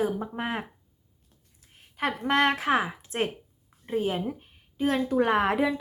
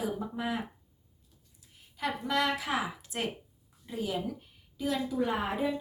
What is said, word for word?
เติมมากๆถัดมาค่ะเจ็ดเหรียญเดือนตุลาเดือน